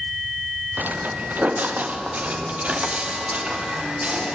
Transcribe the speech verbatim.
(no speech)